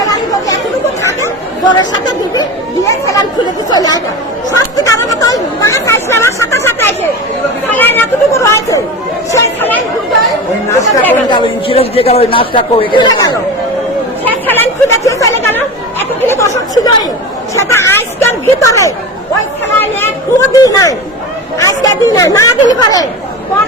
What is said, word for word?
এতটুকু থাকে জোরের সাথে দিবি দিয়ে সেলান খুলে দিয়ে চলে আসে সত্যি তারা মতো মাছ আসলে আমার সাথে সাথে আসে সেলাইন এতটুকু রয়েছে সেই সেলাইন ইন্স্যুরেন্স দিয়ে গেল নাচটা খুলে গেল সে সেলাইন খুলে দিয়ে চলে গেল এতগুলি বছর ছিলই সেটা আজকের ভিতরে ওই সেলাইন এক দিন নাই আজকের দিন নাই না দিলে পারে